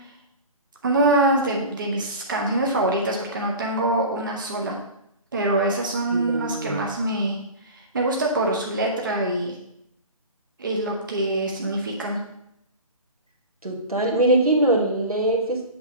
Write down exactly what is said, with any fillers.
Una de, de mis canciones favoritas, porque no tengo una sola, pero esas son las que Ya. más me, me gusta por su letra y, y lo que significan. Total, mire que no le, pues,